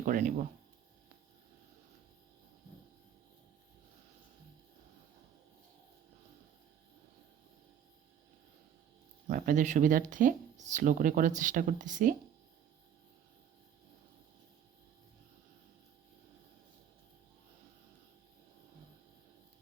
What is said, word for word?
করে নিব। আপনাদের সুবিধার্থে স্লো করে করার চেষ্টা করতেছি।